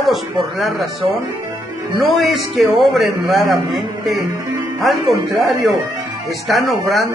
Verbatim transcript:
por la razón, no es que obren raramente, al contrario, están obrando